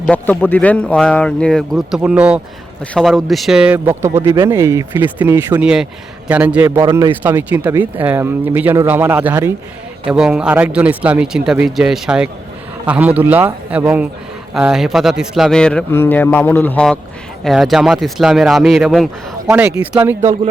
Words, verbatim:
বক্তব্য দিবেন, গুরুত্বপূর্ণ সবার উদ্দেশ্যে বক্তব্য দিবেন এই ফিলিস্তিনি ইস্যু নিয়ে। জানেন যে বরেণ্য ইসলামিক চিন্তাবিদ মিজানুর রহমান আজহারি এবং আরেকজন ইসলামী চিন্তাবিদ যে শায়েখ আহমদুল্লাহ এবং হেফাজত ইসলামের মামুনুল হক, জামাত ইসলামের আমির এবং অনেক ইসলামিক দলগুলো